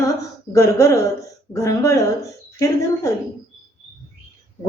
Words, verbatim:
गरगरत घरंगळत फिर धरू लागली.